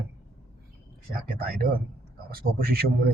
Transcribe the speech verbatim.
Kasi akit tayo doon. Tapos poposisyon muna